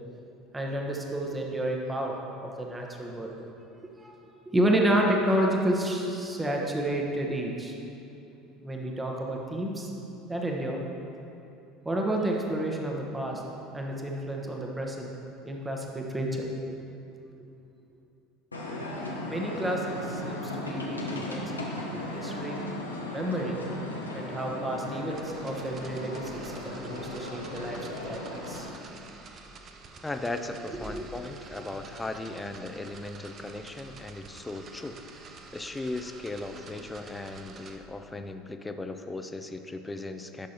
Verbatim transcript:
and it underscores the enduring power of the natural world. Even in our technological saturated age, when we talk about themes that endure, what about the exploration of the past and its influence on the present in classic literature? Many classics seems to be deeply concerned with history, memory, and how past events of everyday legacies continues to shape the lives of characters. And that's a profound point about Hardy and the elemental connection, and it's so true. The sheer scale of nature and the often implicable forces it represents can